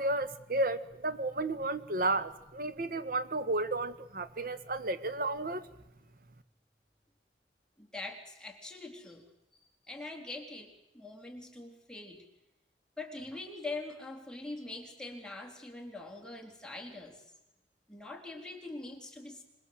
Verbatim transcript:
They are scared the moment won't last. Maybe they want to hold on to happiness a little longer. That's actually true. And I get it, moments do fade. But living them uh, fully makes them last even longer inside us. Not everything needs to be